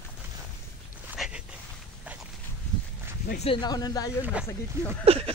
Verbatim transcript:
Nagsin ako ng layon, nasa gitna.